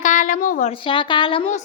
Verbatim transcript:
కాలము వర్షాకాలము